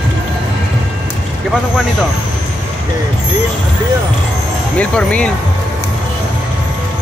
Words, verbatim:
¿Qué pasó, Juanito? Eh, mil, mil por mil.